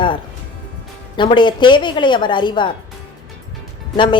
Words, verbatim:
நம்முடைய தேவைகளை அவர் அறிவார். நம்மை